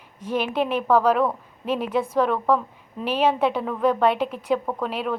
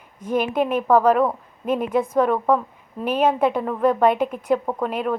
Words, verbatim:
ఏంటి నీ పవరు, నీ నిజస్వరూపం? నీ అంతట నువ్వే బయటకి చెప్పుకునే రోజు